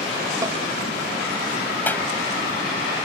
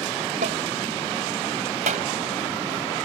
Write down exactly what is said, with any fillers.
(no speech)